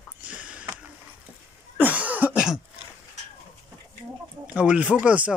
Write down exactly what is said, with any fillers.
او الفوق